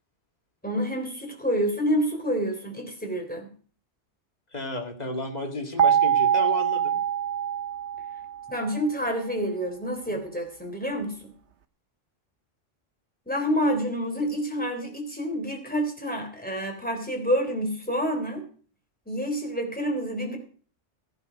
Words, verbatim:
Onu hem süt koyuyorsun hem su koyuyorsun. İkisi birden. Ha, tamam, lahmacun için başka bir şey. Tamam, anladım. Tamam, şimdi tarife geliyoruz. Nasıl yapacaksın biliyor musun? Lahmacunumuzun iç harcı için birkaç ta, e, parçaya böldüğümüz soğanı yeşil ve kırmızı biber